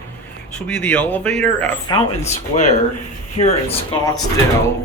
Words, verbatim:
This will be the elevator at Fountain Square here in Scottsdale.